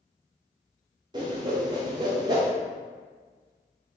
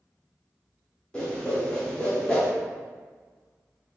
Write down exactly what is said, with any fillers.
(no speech)